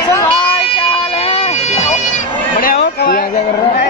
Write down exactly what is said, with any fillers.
भाई क्या हाल है? बढ़िया हो? क्या कर रहा है?